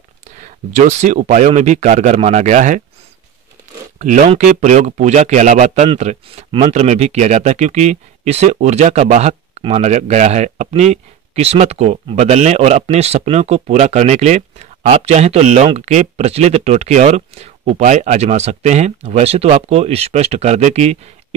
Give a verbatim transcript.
ज्योतिषीय उपायों में भी कारगर माना गया है। लौंग के प्रयोग पूजा के अलावा तंत्र मंत्र में भी किया जाता है, क्योंकि इसे ऊर्जा का वाहक माना गया है। अपनी किस्मत को बदलने और अपने सपनों को पूरा करने के लिए आप चाहें तो लौंग के प्रचलित टोटके और उपाय आजमा सकते हैं। वैसे तो आपको स्पष्ट कर दे कि